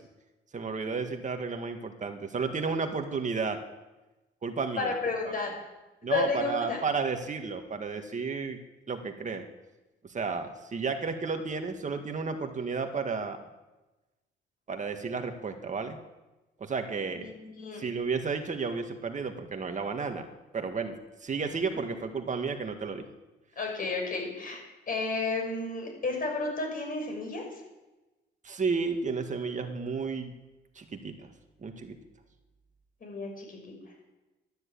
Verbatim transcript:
Se me olvidó decirte la regla más importante. Solo tienes una oportunidad. Culpa mía. Para preguntar. No, para, para decirlo, para decir lo que crees. O sea, si ya crees que lo tienes, solo tienes una oportunidad para, para decir la respuesta, ¿vale? O sea que si lo hubiese dicho ya hubiese perdido porque no es la banana. Pero bueno, sigue, sigue porque fue culpa mía que no te lo dije. Ok, ok. Em, ¿esta fruta tiene semillas? Sí, tiene semillas muy chiquititas, muy chiquititas. Semillas chiquititas.